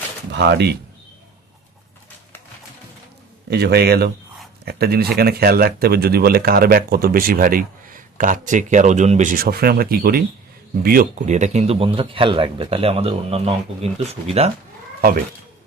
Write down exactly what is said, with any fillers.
ভারী। এই যে হয়ে গেল। একটা জিনিস এখানে খেয়াল রাখতে হবে, যদি বলে কার ব্যাগ কত বেশি ভারী, কার চেয়ে কার ওজন বেশি, সবসময় আমরা কি করি, বিয়োগ করি। এটা কিন্তু বন্ধুরা খেয়াল রাখবে, তাহলে আমাদের অন্যান্য অঙ্ক কিন্তু সুবিধা হবে।